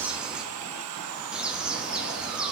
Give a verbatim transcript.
(no speech)